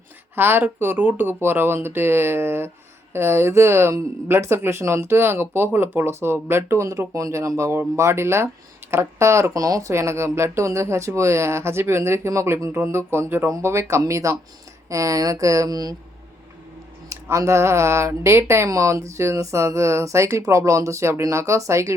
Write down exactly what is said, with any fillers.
ஹேருக்கு ரூட்டுக்கு போகிற வந்துட்டு இது பிளட் சர்க்குலேஷன் வந்துட்டு அங்கே போகலை போல். ஸோ பிளட்டு வந்துட்டு கொஞ்சம் நம்ம பாடியில் கரெக்டாக இருக்கணும். ஸோ எனக்கு பிளட்டு வந்து ஹெச்பி ஹெச்பி வந்து ஹீமோகுளோபின் வந்து கொஞ்சம் ரொம்பவே கம்மி தான். எனக்கு அந்த டே டைம் வந்துச்சு, அது சைக்கிள் ப்ராப்ளம் வந்துச்சு அப்படின்னாக்கா சைக்கிள்